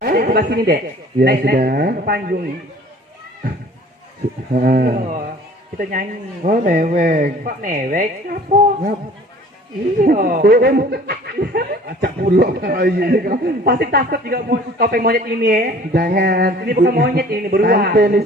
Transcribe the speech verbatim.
Eh, sebelah sini deh. Ya, naik, sudah. Naik ke panggung nih. Oh, kita nyanyi. Oh, mewek. Kok mewek? Apa? Iya. Acak pulau ini pasti takut juga mau topeng monyet ini ya. Jangan. Ini bukan monyet ini beruang.